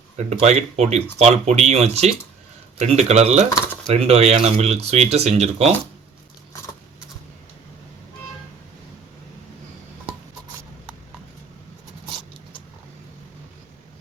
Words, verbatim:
ரெண்டு பாக்கெட் பொடி பால் பொடியும் வச்சு ரெண்டு கலரில் ரெண்டு வகையான மில்க் ஸ்வீட்டை செஞ்சுருக்கோம்.